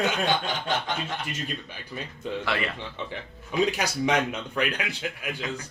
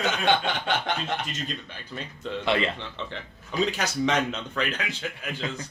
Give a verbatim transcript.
did, did you give it back to me? Oh, uh, yeah. No? Okay. I'm going to cast Mend on the frayed edges.